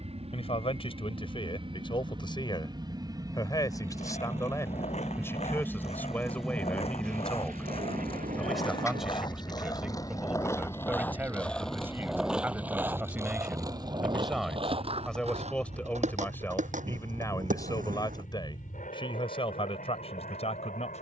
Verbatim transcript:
And if our ventures to interfere, it's awful to see her. Her hair seems to stand on end, and she curses and swears away in her heathen talk. At least I fancy she must be cursing, from the look of her very terror of the pursuit added to its fascination. And besides, as I was forced to own to myself, even now in this sober light of day, she herself had attractions that I could not